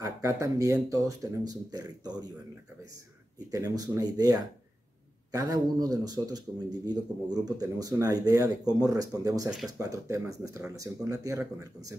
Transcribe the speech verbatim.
acá también todos tenemos un territorio en la cabeza y tenemos una idea. Cada uno de nosotros como individuo, como grupo, tenemos una idea de cómo respondemos a estos cuatro temas, nuestra relación con la Tierra, con el concepto